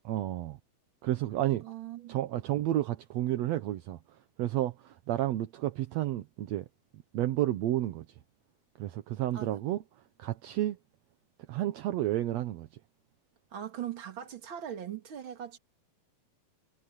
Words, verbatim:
어. 그래서 아니 어, 정, 아, 정보를 같이 공유를 해 거기서. 그래서 나랑 루트가 비슷한 이제 멤버를 모으는 거지. 그래서 그 아, 사람들하고 같이 한 차로 여행을 하는 거지. 아, 그럼 다 같이 차를 렌트해가지고